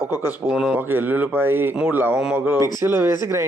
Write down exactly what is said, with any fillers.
ఒక్కొక్క స్పూన్, ఒక ఎల్లుల్లిపాయ, మూడు లవంగ మొగ్గలు మిక్సీలో వేసి గ్రైండ్